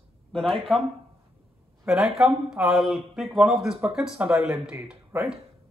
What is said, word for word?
When I come, when I come, I'll pick one of these buckets and I will empty it, right?